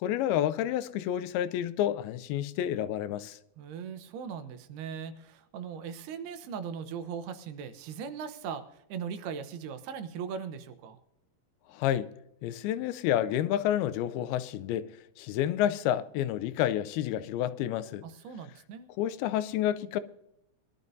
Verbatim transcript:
これらが分かりやすく表示されていると安心して選ばれます。へえ、そうなんですね。あの、エスエヌエス などの情報発信で自然らしさへの理解や支持はさらに広がるんでしょうか？はい。エスエヌエス や現場からの情報発信で自然らしさへの理解や支持が広がっています。あ、そうなんですね。こうした発信がきっかけ